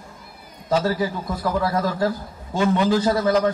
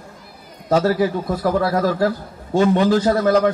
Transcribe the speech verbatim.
তাদেরকে একটু খোঁজ খবর রাখা দরকার, কোন বন্ধুর সাথে মেলামেশা